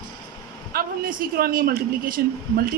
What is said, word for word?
अब हमने सीख करवानी है मल्टीप्लिकेशन। मल्टी